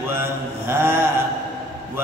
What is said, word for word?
wa ha